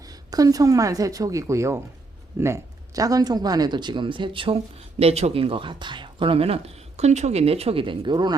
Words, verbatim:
큰 촉만 세 촉이고요. 네, 작은 촉만 해도 지금 세 촉, 네 촉인 것 같아요. 그러면은 큰 촉이 네 촉이 된 요런